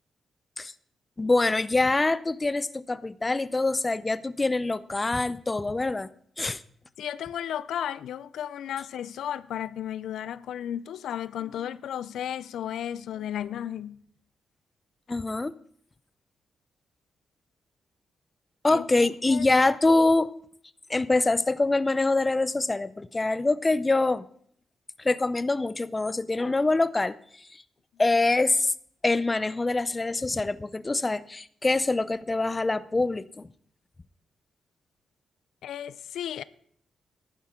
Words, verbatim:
Bueno, ya tú tienes tu capital y todo, o sea, ya tú tienes local, todo, ¿verdad? Si yo tengo el local, yo busqué un asesor para que me ayudara con, tú sabes, con todo el proceso, eso de la imagen. Ajá. Ok, y Entonces, ya tú empezaste con el manejo de redes sociales, porque algo que yo recomiendo mucho cuando se tiene un nuevo local es el manejo de las redes sociales, porque tú sabes que eso es lo que te va a jalar público. eh, sí,